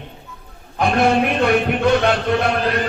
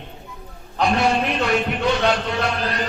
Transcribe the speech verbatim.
हमने उम्मीद हुई थी दो हजार चौदह में